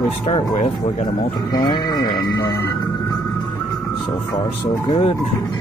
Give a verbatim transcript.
We start with, we got a multiplier, and uh, so far so good.